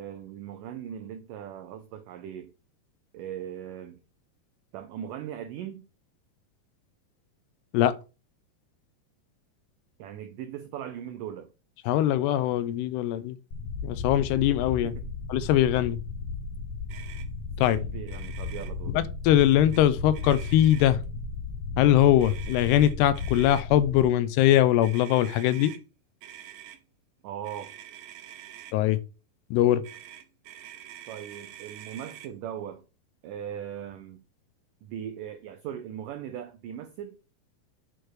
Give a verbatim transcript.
المغني اللي انت قصدك عليه، آه، طب مغني قديم؟ لا. يعني جديد لسه طالع اليومين دول؟ مش هقول لك بقى هو جديد ولا قديم، بس هو مش قديم قوي يعني، هو لسه بيغني. طيب يعني طب يلا دور. بس اللي انت بتفكر فيه ده، هل هو الاغاني بتاعته كلها حب رومانسية ولفلفة والحاجات دي؟ اه طيب دور. طيب الممثل دوت آم، بي آه، يعني سوري، المغني ده بيمثل؟